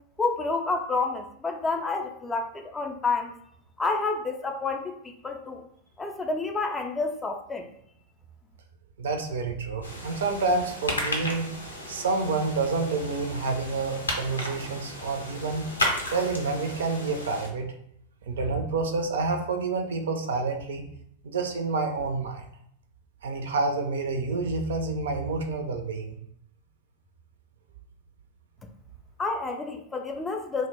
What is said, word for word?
who broke a promise, but then I reflected on times I had disappointed people too, and suddenly my anger softened. That's very true. And sometimes forgiving someone doesn't mean having a conversations or even telling them it can be a private internal process. I have forgiven people silently, just in my own mind. And it has made a huge difference in my emotional well-being. I agree, forgiveness does